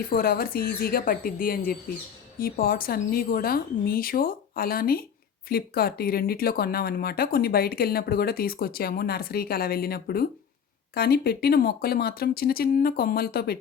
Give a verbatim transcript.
Four hours ఈజీగా పట్టిద్ది అని చెప్పి ఈ పాట్స్ అన్నీ కూడా మీషో అలానే ఫ్లిప్కార్ట్ ఈ రెండిట్లో కొన్నామన్నమాట. కొన్ని బయటకు వెళ్ళినప్పుడు కూడా తీసుకొచ్చాము, నర్సరీకి అలా వెళ్ళినప్పుడు. కానీ పెట్టిన మొక్కలు మాత్రం చిన్న చిన్న కొమ్మలతో పెట్టి